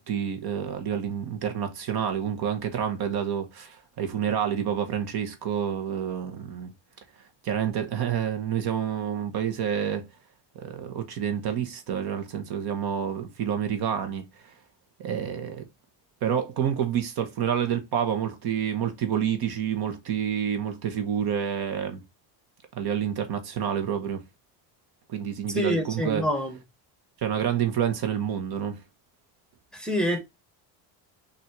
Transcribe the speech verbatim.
tutti, eh, a livello internazionale. Comunque anche Trump è andato ai funerali di Papa Francesco. ehm, Chiaramente eh, noi siamo un paese eh, occidentalista, cioè nel senso che siamo filoamericani. eh, Però comunque ho visto al funerale del Papa molti, molti politici, molti- molte figure a livello internazionale proprio. Quindi significa che Sì, sì, comunque no. c'è una grande influenza nel mondo, no? Sì, e